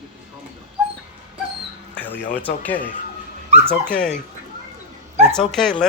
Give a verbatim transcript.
Elio, it's okay. It's okay. It's okay. Let